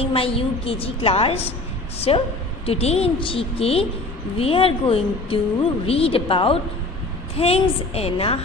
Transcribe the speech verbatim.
My U K G class. So today in G K we are going to read about things in a